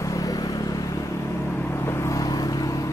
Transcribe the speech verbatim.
(no speech)